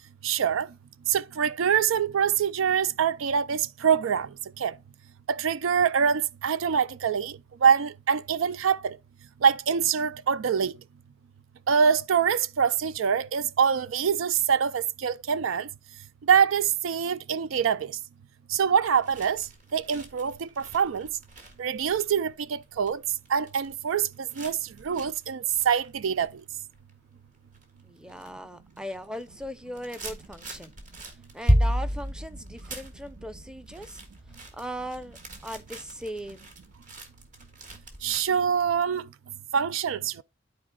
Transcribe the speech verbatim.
Sure. So triggers and procedures are database programs, okay? A trigger runs automatically when an event happens, like insert or delete. A storage procedure is always a set of S Q L commands that is saved in database. So what happen is they improve the performance, reduce the repeated codes, and enforce business rules inside the database. Yeah, I also hear about function. And are functions different from procedures or are they same? Show um, functions